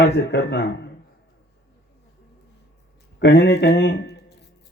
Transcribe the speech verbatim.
से करना, कहीं न कहीं